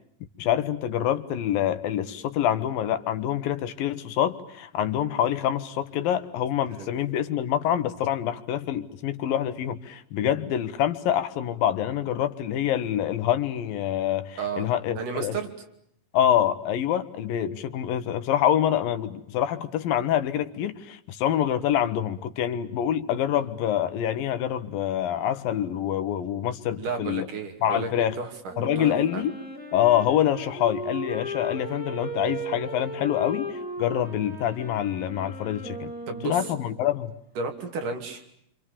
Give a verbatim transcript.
مش عارف انت جربت ال- الصوصات اللي عندهم ولا لا. عندهم كده تشكيلة صوصات، عندهم حوالي خمس صوصات كده هم متسمين باسم المطعم، بس طبعا باختلاف تسمية كل واحدة فيهم. بجد الخمسة احسن من بعض. يعني انا جربت اللي هي ال- الهاني آه، اه، اله... هاني ماسترد. اه ايوه الب- مش بصراحه اول مره انا بصراحه كنت اسمع عنها قبل كده كتير، بس عمري ما جربتها اللي عندهم. كنت يعني بقول اجرب آه، يعني ايه اجرب آه، عسل و- و- وماسترد لا، في بقول ال... لك ايه مع بقول لك ايه، الفراخ. تحفة الراجل قال تحفة. لي اه هو اللي رشحها لي، قال لي يا باشا، قال لي يا فندم لو انت عايز حاجه فعلا حلوه قوي جرب البتاع دي مع ال... مع الفرايد تشيكن. طب قلت له هاتها بص، ما نجربها. جربت انت الرانش؟